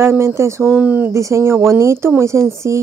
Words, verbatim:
Realmente es un diseño bonito, muy sencillo.